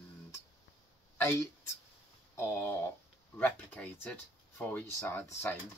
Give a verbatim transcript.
and eight are replicated for each side the same.